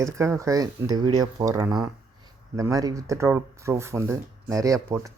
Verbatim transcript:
எதுக்காக இந்த வீடியோ போடுறேன்னா, இந்த மாதிரி வித்ட்ராவல் ப்ரூஃப் வந்து நிறையா போட்டு